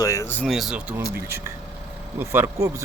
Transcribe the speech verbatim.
Знизу автомобільчик. Ну, фаркоп,